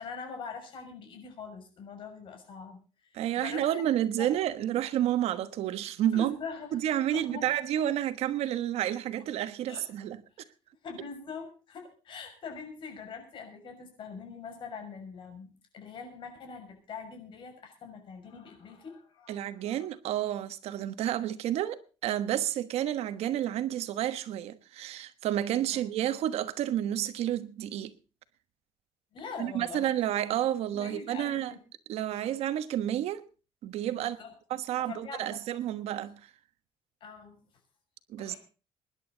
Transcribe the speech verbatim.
أنا ما باعرفش أعجن بإيدي خالص، الموضوع بيبقى صعب. أيوه، إحنا أول ما نتزنق نروح لماما على طول، ماما بالضبط، خدي اعملي البتاعة دي وأنا هاكمّل ال الحاجات الأخيرة السهلة. بالضبط. طَب أنتِ جرّبتِ قبل كده تستخدمي مثلًا ال اللي هي الماكنة اللي بتعجن ديّة أحسن ما تعجني بإيديكِ؟ العجّان آه، استخدمتها قبل كده، آآ بس كان العجّان اللي عندي صغير شوية، فما كانش إمم. بياخد أكتر من نُص كيلو دقيق. لا فأنا مثلًا والله! لو ع آه والله، قليل فأنا أوي. لو عايزة أعمل كمية بيبقى بالضبط، الموضوع صعب، بافضل تاخديها على قد أقسّمهم بقى. آه. بالض